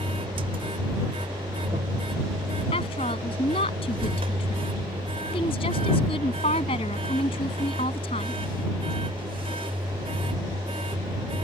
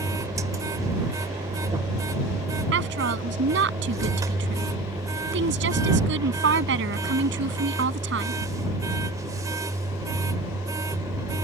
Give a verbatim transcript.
After all, it was not too good to be true. Things just as good and far better are coming true for me all the time.